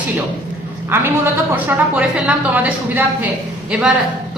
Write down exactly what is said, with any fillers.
ছিল। আমি মূলত প্রশ্নটা পড়ে ফেললাম তোমাদের সুবিধার্থে। এবার